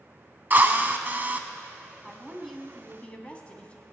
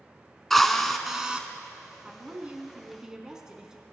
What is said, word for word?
Albanian will be arrested if